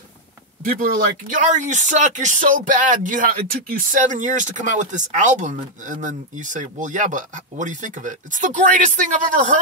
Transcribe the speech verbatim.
people are like, Yar, you suck, you're so bad, you ha it took you seven years to come out with this album, and, and then you say, well, yeah, but what do you think of it? It's the greatest thing I've ever heard!